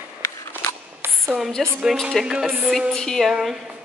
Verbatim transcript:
So I'm just going to take a seat here.